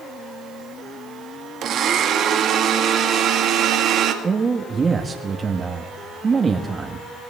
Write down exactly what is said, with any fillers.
Oh, yes, returned I, many a time.